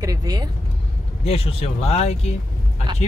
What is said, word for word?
inscrever. Deixa o seu like, ative